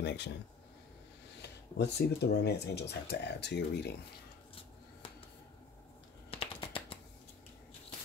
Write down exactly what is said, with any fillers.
connection. Let's see what the romance angels have to add to your reading.